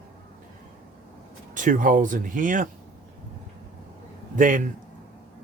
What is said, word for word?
two holes in here. Then